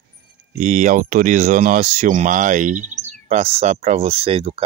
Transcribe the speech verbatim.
e autorizou nós filmar e passar para vocês do canal.